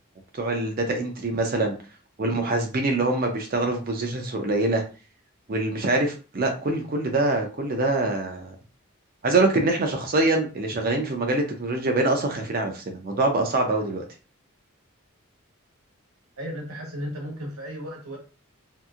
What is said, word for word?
وبتوع الداتا انتري مثلا، والمحاسبين اللي هم بيشتغلوا في بوزيشنز قليله، واللي مش عارف، لا كل كل ده كل ده. عايز اقول لك ان احنا شخصيا اللي شغالين في مجال التكنولوجيا بقينا اصلا خايفين على نفسنا، الموضوع بقى صعب قوي دلوقتي. ايوه، انت حاسس ان انت ممكن في اي وقت